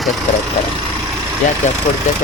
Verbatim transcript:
Subscribe करा. या त्या पुढच्या